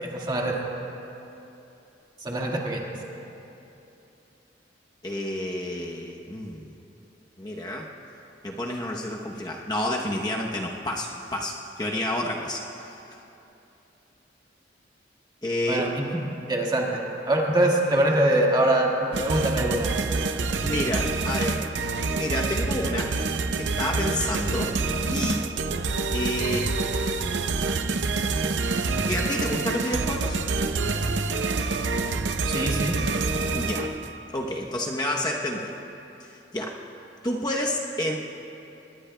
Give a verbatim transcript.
Questa sono le definizioni. Eh, mira, me pones en una situación complicada. No, definitivamente no. Paso, paso. Yo haría otra cosa. Eh, bueno, interesante. A ver, entonces, ¿te parece ahora? Mira, a ver. Mira, tengo una que estaba pensando y... Eh, ¿y a ti te gustan los videojuegos? Sí, sí. Ya. Ok, entonces me vas a entender. Ya. Tú puedes en